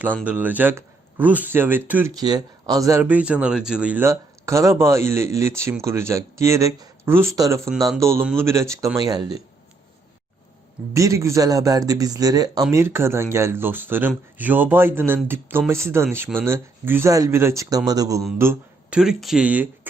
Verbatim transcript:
kutlandırılacak. Rusya ve Türkiye Azerbaycan aracılığıyla Karabağ ile iletişim kuracak diyerek Rus tarafından da olumlu bir açıklama geldi. Bir güzel haber de bizlere Amerika'dan geldi dostlarım. Joe Biden'ın diplomasi danışmanı güzel bir açıklamada bulundu. Türkiye'yi